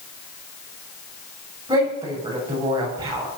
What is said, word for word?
Great favorite of the royal palace.